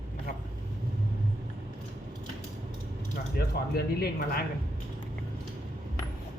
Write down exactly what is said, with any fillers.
นะครับเดี๋ยวถอดเรือนที่เร่งมาล้างกัน